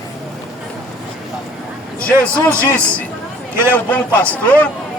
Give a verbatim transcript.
Jesus disse que Ele é o bom pastor